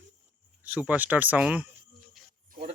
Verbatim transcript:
Superstar sound.